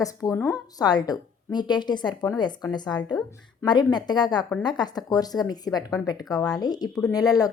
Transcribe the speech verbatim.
ఒక spoon salt, మీ టేస్ట్కి సరిపోను వేసుకోండి సాల్ట్. మరి మెత్తగా కాకుండా కాస్త కోర్సుగా మిక్సీ పట్టుకొని పెట్టుకోవాలి. ఇప్పుడు నీళ్ళలో